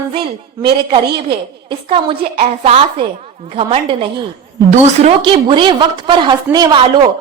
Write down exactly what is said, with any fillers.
मंजिल मेरे करीब है, इसका मुझे एहसास है, घमंड नहीं। दूसरों के बुरे वक्त पर हंसने वालों